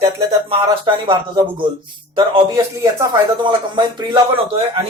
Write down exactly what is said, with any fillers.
त्यातल्या त्यात महाराष्ट्र आणि भारताचा भूगोल. तर ऑब्व्हियसली याचा फायदा तुम्हाला कंबाईन प्रीला पण होतोय आणि